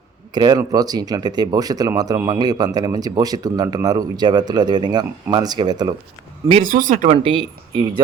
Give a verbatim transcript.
క్రీడలను ప్రోత్సహించినట్లయితే భవిష్యత్తులో మాత్రం మంగళగిరి ప్రాంతానికి మంచి భవిష్యత్తు ఉందంటున్నారు విద్యావేత్తలు, అదేవిధంగా మానసికవేత్తలు. మీరు చూసినటువంటి ఈ విద్యా